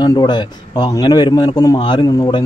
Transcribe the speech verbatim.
കണ്ടുകൂടെ? അപ്പോൾ അങ്ങനെ വരുമ്പോൾ നിനക്കൊന്ന് മാറി നിന്നുകൂടെ?